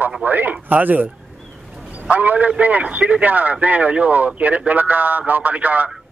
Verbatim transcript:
भन्नुभयो है? हजुर। अनि मैले चाहिँ सिधै त्यहाँ चाहिँ यो के अरे बेलुका गाउँपालिका